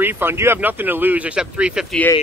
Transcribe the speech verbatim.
refund. You have nothing to lose except three fifty-eight.